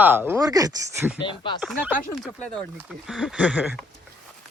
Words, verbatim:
ఊరికే ఇంకా కష్టం చెప్పలేదు వాడు నీకు